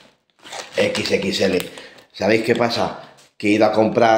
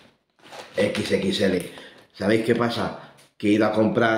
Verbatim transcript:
equis equis ele. ¿Sabéis qué pasa? Que he ido a comprar